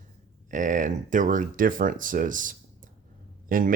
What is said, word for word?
and there were differences in